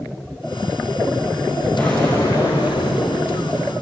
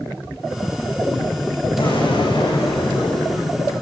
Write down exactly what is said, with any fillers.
(no speech)